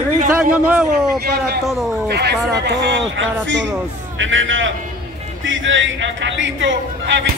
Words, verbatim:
Feliz año nuevo para todos, para todos, para todos.